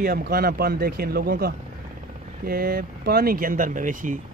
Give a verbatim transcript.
यह मकाना पान देखें इन लोगों का, ये पानी के अंदर मवेशी